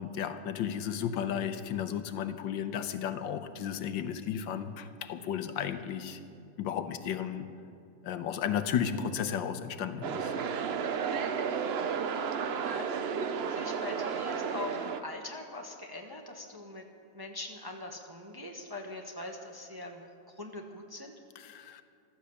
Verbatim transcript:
Ja, natürlich ist es super leicht, Kinder so zu manipulieren, dass sie dann auch dieses Ergebnis liefern, obwohl es eigentlich überhaupt nicht deren ähm, aus einem natürlichen Prozess heraus entstanden ist. Hat sich bei dir jetzt auch im Alltag was geändert, dass du mit Menschen anders umgehst, weil du jetzt weißt, dass sie ja im Grunde gut sind?